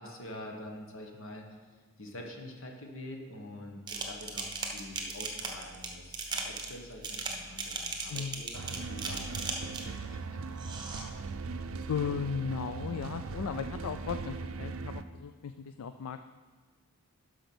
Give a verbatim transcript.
hast du ja dann, sage ich mal, die Selbstständigkeit gewählt und dann genau die Auswahl eines Wechsels, sage ich mal, zu einem anderen Arbeitgeber. Wie war das? Genau, ja, schon, aber ich hatte auch Vorstellungsgespräche. Ich habe auch versucht, mich ein bisschen auf den Markt